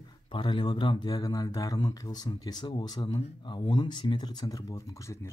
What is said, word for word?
параллелограмм диагональ дарынын кыйылысын кесип осынын онун симметрия центр болотун көрсөтүнү